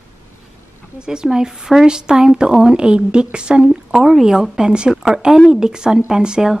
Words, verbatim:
This is my first time to own a Dixon Oreo pencil or any Dixon pencil.